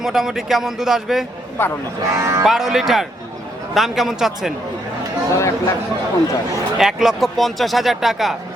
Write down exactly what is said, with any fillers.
মোটামুটি কেমন দুধ আসবে? বারো লিটার। বারো লিটার। দাম কেমন চাচ্ছেন? এক লক্ষ পঞ্চাশ হাজার টাকা।